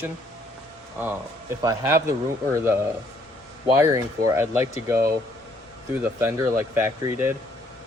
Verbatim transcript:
Uh, if I have the room or the wiring for it, I'd like to go through the fender like factory did.